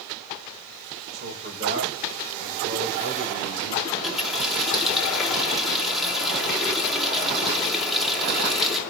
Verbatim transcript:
So for that,